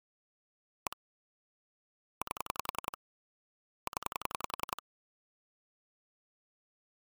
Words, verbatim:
(no speech)